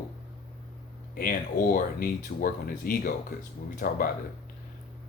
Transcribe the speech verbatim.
and or need to work on his ego. Because when we talk about the